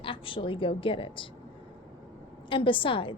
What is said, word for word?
actually go get it. And besides,